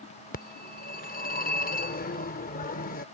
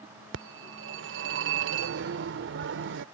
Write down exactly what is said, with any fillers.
(no speech)